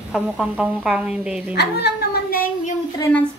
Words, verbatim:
Kamukhang kamukha mo yung baby mo. Ano lang naman, Neng, yung three months